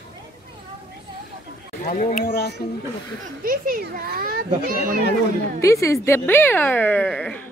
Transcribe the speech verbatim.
This is a bear. This is the bear.